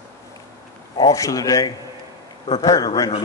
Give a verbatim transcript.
Officer of the Day, prepare to render